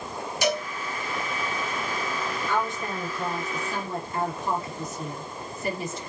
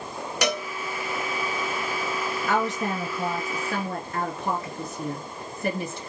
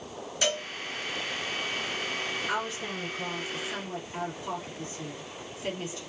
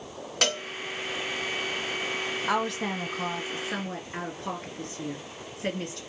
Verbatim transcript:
Our Santa Claus is somewhat out of pocket this year, said Mister